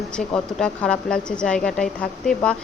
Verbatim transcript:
কতটা খারাপ লাগছে জায়গাটায় থাকতে বা